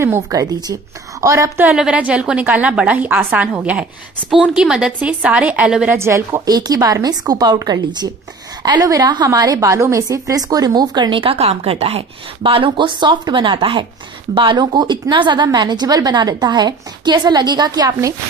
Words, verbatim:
Remove कर दीजिए। और अब तो एलोवेरा जेल को निकालना बड़ा ही आसान हो गया है। स्पून की मदद से सारे एलोवेरा जेल को एक ही बार में स्कूप आउट कर लीजिए। एलोवेरा हमारे बालों में से फ्रिज को रिमूव करने का काम करता है, बालों को सॉफ्ट बनाता है, बालों को इतना ज्यादा मैनेजेबल बना देता है कि ऐसा लगेगा कि आपने